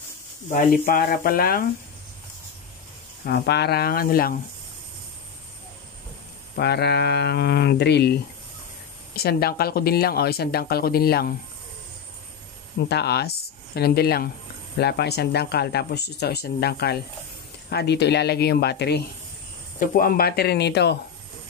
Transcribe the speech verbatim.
Bali para pa lang. Ah, parang ano lang. Parang drill. Isang dangkal ko din lang. Oh, isang dangkal ko din lang. Yung taas. Ganun din lang. Wala pang isang dangkal. Tapos ito isang dangkal. Ah, dito ilalagay yung battery. Ito po ang battery nito.